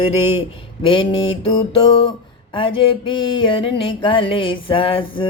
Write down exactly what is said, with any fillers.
રે બેની તું તો આજે પિયર ને કાલે સાસ.